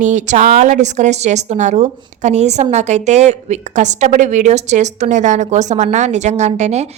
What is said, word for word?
చాలా డిస్కరేజ్ చేస్తున్నారు. కనీసం నాకైతే కష్టపడి వీడియోస్ చేస్తునే దానికోసమన్నా నిజంగా అంటేనే